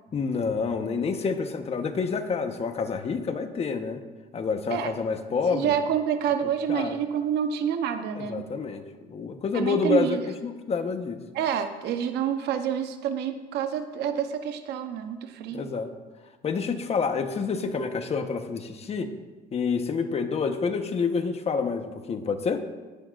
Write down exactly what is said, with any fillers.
Não, nem, nem sempre é central. Depende da casa. Se é uma casa rica, vai ter, né? Agora, se é uma é, casa mais pobre... Se já é complicado hoje, cara, imagine quando não tinha nada, né? Exatamente. A coisa também boa do Brasil é que a gente não precisava disso. É, eles não faziam isso também por causa dessa questão, né? Muito frio. Exato. Mas deixa eu te falar, eu preciso descer com a minha cachorra para ela fazer xixi, e você me perdoa, depois eu te ligo e a gente fala mais um pouquinho, pode ser?